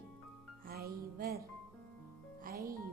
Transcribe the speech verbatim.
ஐவர் ஐ